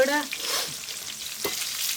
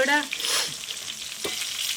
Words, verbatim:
కూడా